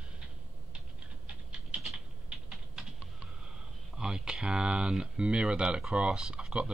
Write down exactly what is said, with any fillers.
I can mirror that across. I've got the